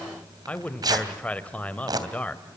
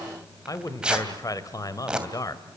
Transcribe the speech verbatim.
I wouldn't dare to try to climb up in the dark.